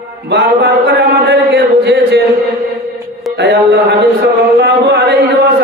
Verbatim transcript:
বারবার করে আমাদেরকে বুঝিয়েছেন। তাই আল্লাহ হাবিব সাল্লাল্লাহু আলাইহি ওয়াসাল্লাম